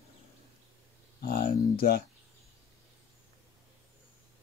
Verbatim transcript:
And uh,